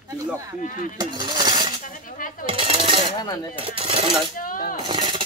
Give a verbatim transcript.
ล็อกที่ที่ขึ้นเลยนั่นนั่นเลย